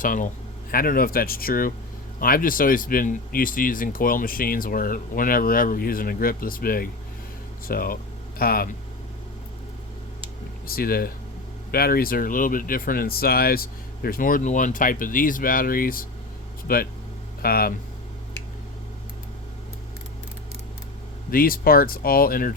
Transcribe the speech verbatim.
tunnel. I don't know if that's true. I've just always been used to using coil machines where we're never ever using a grip this big. So, um, see the batteries are a little bit different in size. There's more than one type of these batteries, but um, these parts all inter